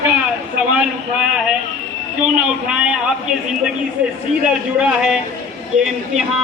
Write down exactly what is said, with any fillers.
का सवाल उठाया है, क्यों ना उठाएं, आपके जिंदगी से सीधा जुड़ा है ये इम्तिहान।